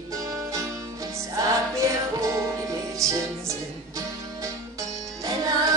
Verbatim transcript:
Sag mir, wo die Mädchen sind.